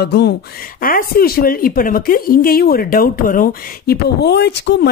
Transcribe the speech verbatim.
ஆகும். As usual இப்போ நமக்கு இங்கேயும் ஒரு டவுட் வரும். இப்போ ஓஹெச்க்கும்